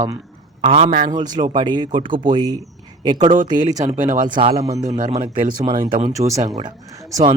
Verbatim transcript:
ఆ మ్యాన్హోల్స్లో పడి కొట్టుకుపోయి ఎక్కడో తేలి చనిపోయిన వాళ్ళు చాలామంది ఉన్నారు, మనకు తెలుసు, మనం ఇంతకుముందు చూసాం కూడా. సో